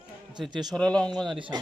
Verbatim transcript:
Jadi sorolo ngko nari sang.